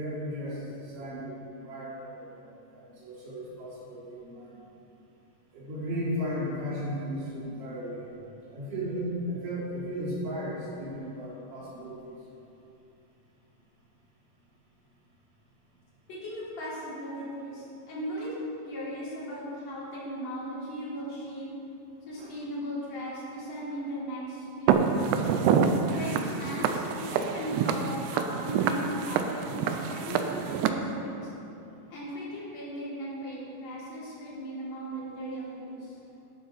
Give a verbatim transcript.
very interesting design would be part of, of that social responsibility of mine. It would redefine the fashion industry entirely. I feel good. I feel I feel inspired just thinking about the possibilities. Speaking of possibilities, I'm really curious about how technology will shape sustainable dress design in the next few years. For instance, even clothes optimized for sustainable materials and three D printed lightweight dresses with minimal material use.